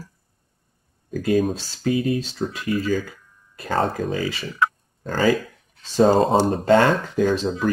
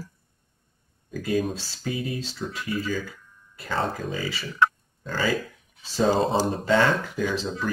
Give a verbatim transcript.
a game of speedy strategic calculation. All right. So on the back, there's a brief